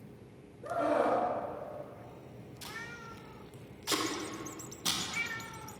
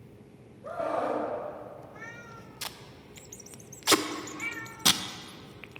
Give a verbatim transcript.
(no speech)